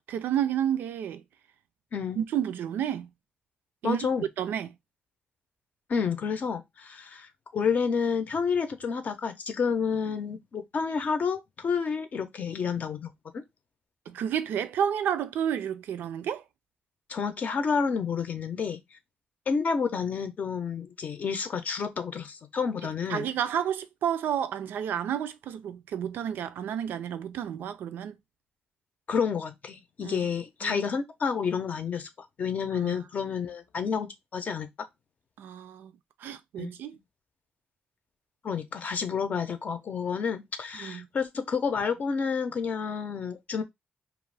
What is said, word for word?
대단하긴 한 게 응. 엄청 부지런해. 맞아. 일도 했다며? 응. 그래서 원래는 평일에도 좀 하다가 지금은 뭐 평일 하루, 토요일 이렇게 일한다고 들었거든? 그게 돼? 평일 하루 토요일 이렇게 일하는 게? 정확히 하루하루는 모르겠는데 옛날보다는 좀 이제 일수가 줄었다고 들었어, 처음보다는. 자기가 하고 싶어서 아니 자기가 안 하고 싶어서 그렇게 못하는 게 안 하는 게 아니라 못하는 거야, 그러면? 그런 것 같아. 이게 자기가 음. 선택하고 이런 건 아니었을 거야. 왜냐면은 아. 그러면은 많이 하고 싶어 하지 않을까? 아. 응. 왜지? 그러니까 다시 물어봐야 될 것 같고 그거는. 음. 그래서 그거 말고는 그냥 좀